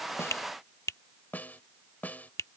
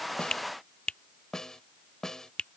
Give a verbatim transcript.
(no speech)